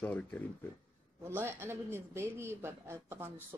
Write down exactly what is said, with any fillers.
الشهر الكريم كده؟ والله انا بالنسبه لي ببقى طبعا الصبح